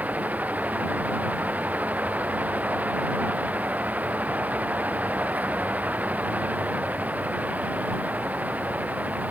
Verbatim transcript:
(no speech)